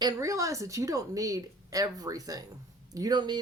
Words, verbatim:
And realize that you don't need everything. You don't need